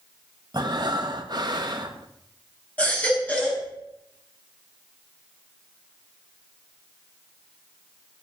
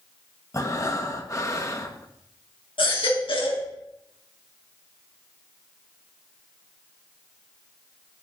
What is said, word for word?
(no speech)